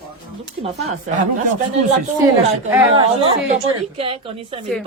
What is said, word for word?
L'ultima fase, sì, la spendellatura, sì, eh, sì. Dopodiché con i semi sì. di